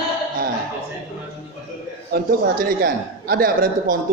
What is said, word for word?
Nah, untuk meracuni ikan. Ada berarti pohon